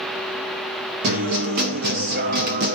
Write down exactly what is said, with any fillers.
(no speech)